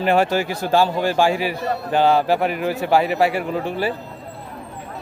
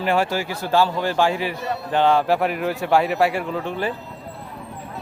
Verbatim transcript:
হয়তো কিছু দাম হবে বাইরের যারা ব্যাপারী রয়েছে, বাইরে পাইকারগুলো ঢুকলে